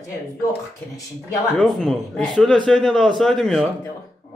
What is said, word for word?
Ceviz yok yine şimdi yalan. Yok mu? E söyleseydin alsaydım ya. Şimdi o.